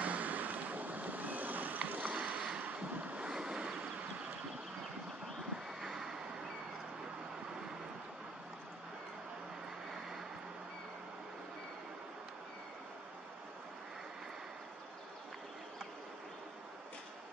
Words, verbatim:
(no speech)